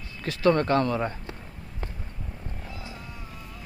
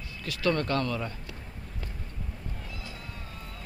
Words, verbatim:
किस्तों में काम हो रहा है।